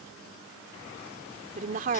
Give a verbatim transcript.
But in the heart